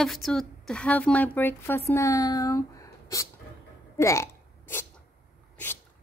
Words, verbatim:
I have to have my breakfast now.